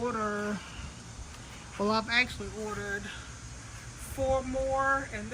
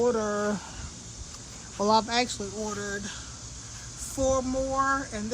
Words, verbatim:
order. Well, I've actually ordered four more, and